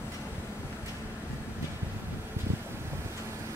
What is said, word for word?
(no speech)